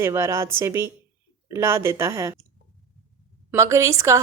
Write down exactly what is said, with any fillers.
जेवरात से भी ला देता है, मगर इसका